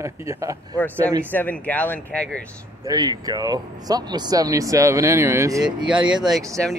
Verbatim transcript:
Yeah. Or seventy-seven gallon keggers. There you go. Something with seventy-seven anyways. You, you gotta get like seventy